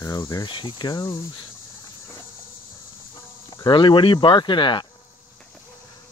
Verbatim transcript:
Oh, there she goes. Curly, what are you barking at?